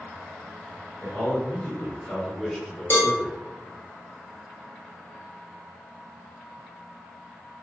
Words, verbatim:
They all immediately felt a wish to go further.